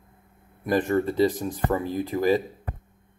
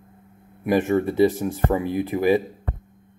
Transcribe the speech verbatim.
measure the distance from you to it.